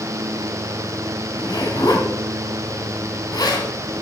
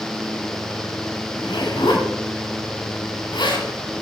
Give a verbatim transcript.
(no speech)